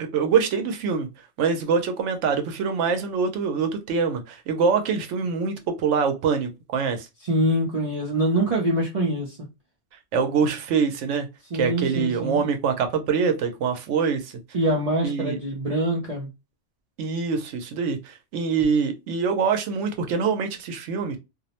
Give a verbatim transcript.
Eu eu gostei do filme, mas igual eu tinha comentado, eu prefiro mais no outro, no outro tema. Igual aquele filme muito popular, O Pânico, conhece? Sim, conheço. Nu- nunca vi, mas conheço. É o Ghostface, né? Que é Sim, sim, aquele um sim. homem com a capa preta e com a foice. E a máscara E de branca. isso, isso daí. E, e eu gosto muito, porque normalmente esses filmes.